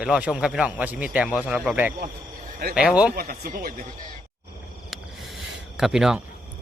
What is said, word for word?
ไปรอชมครับพี่น้องว่าสิมีแต้มบอลสำหรับรอบแรกไปครับผมครับพี่น้อง